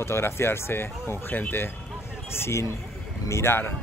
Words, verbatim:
fotografiarse con gente sin mirar